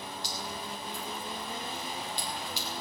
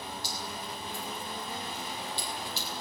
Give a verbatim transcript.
(no speech)